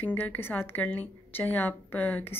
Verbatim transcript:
finger के साथ कर लें, चाहे आप किसी